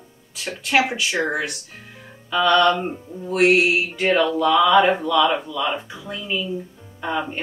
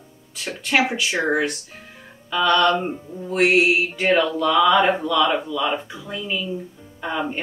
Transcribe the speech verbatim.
took temperatures. Um, we did a lot of, lot of, lot of cleaning um,